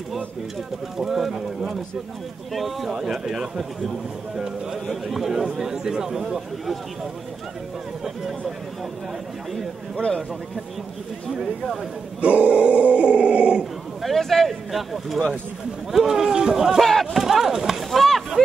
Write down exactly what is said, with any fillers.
Donc euh, j'ai tapé trois fois, mais euh, non, mais c'est... Et, et à la fin j'ai fait deux minutes. C'est ça. Voilà, j'en ai quatre minutes. Les gars, non. Allez, allez. On avance dessus.